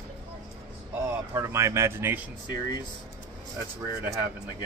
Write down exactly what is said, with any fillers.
uh, part of my Imagination series. That's rare to have in the game.